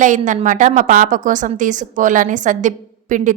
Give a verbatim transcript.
అయిందనమాట. మా పాప కోసం తీసుకుపోవాలని సద్ది పిండి